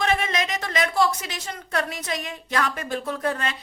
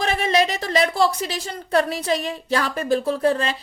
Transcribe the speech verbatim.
अगर लेड है तो लेड को ऑक्सीडेशन करनी चाहिए, यहाँ पे बिल्कुल कर रहा है।